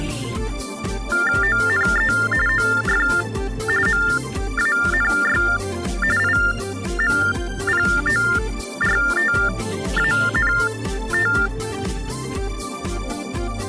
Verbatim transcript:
(no speech)